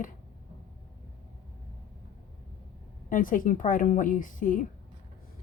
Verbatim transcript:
and taking pride in what you see.